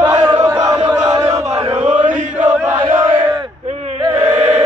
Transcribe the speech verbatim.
Valeu, valeu, valeu, valeu, valeu, valeu.